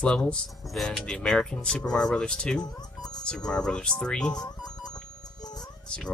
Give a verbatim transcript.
levels, then the American Super Mario Brothers two, Super Mario Brothers three,